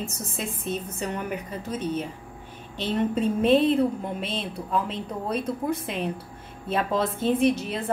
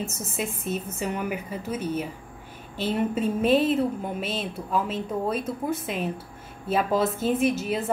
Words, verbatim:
sucessivos em uma mercadoria. Em um primeiro momento, aumentou oito por cento e após quinze dias